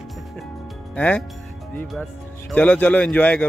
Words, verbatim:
हैं जी बस चलो चलो एंजॉय करो।